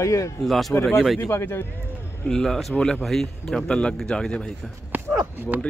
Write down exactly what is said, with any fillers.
Last ball रह गई भाई की, लास्ट बॉल है भाई, क्या पता लग जाग जाए भाई का। बाउंड्री